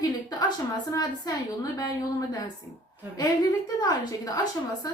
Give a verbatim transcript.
Birlikte aşamazsın, hadi sen yoluna ben yoluma dersin. Tabii. Evlilikte de aynı şekilde aşamazsan